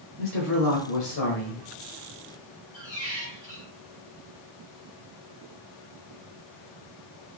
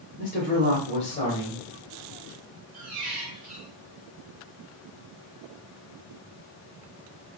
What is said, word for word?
Mister Verloc was sorry.